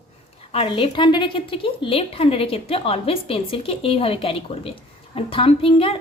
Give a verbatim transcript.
আর left হ্যান্ডারের ক্ষেত্রে কি, left হ্যান্ডারের ক্ষেত্রে অলওয়েজ পেন্সিলকে এইভাবে ক্যারি করবে, থাম্ব ফিঙ্গার